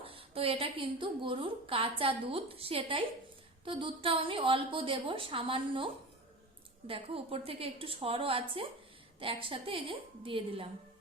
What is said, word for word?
তো এটা কিন্তু গরুর কাঁচা দুধ সেটাই। তো দুধটাও আমি অল্প দেব, সামান্য, দেখো উপর থেকে একটু সরও আছে, তো একসাথে এই যে দিয়ে দিলাম।